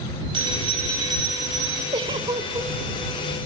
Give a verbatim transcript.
(no speech)